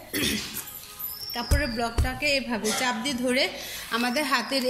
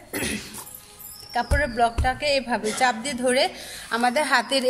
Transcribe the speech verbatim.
কাপড়ের ব্লকটাকে এভাবে চাপ দিয়ে ধরে আমাদের হাতের